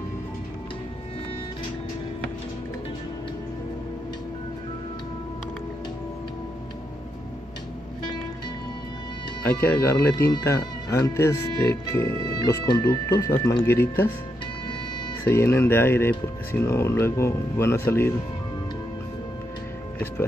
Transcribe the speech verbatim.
Hay que agregarle tinta antes de que los conductos, las mangueritas, se llenen de aire, porque si no luego van a salir